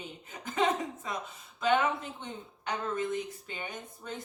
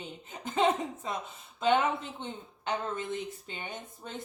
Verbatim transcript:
me. So, but I don't think we've ever really experienced racism.